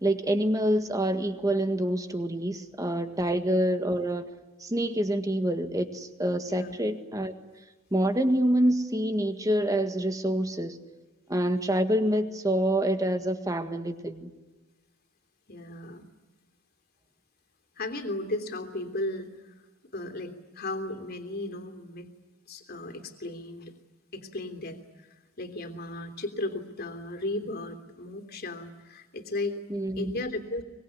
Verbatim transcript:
Like animals are equal in those stories. A tiger or a snake isn't evil, it's uh, sacred. And modern humans see nature as resources, and tribal myths saw it as a family thing. Yeah. Have you noticed how people, uh, like how many you know myths uh, explained explain death, like Yama, Chitragupta, rebirth, moksha. It's like Hmm. India refused